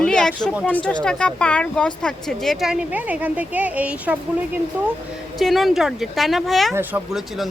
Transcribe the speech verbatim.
একশো পঞ্চাশ টাকা পার গজ থাকছে, যেটা নেবেন এখান থেকে। এই সবগুলোই কিন্তু চিনন জর্জেট, তাই না ভাইয়া? হ্যাঁ, সবগুলো চিনন